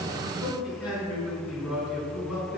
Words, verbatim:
So, if you can remove the royalty approval